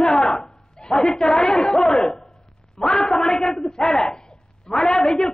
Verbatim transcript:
பசிச்ச வேலைக்கு சோறு, மானத்தை மறைக்கிறதுக்கு சேலை, மழை வெயில்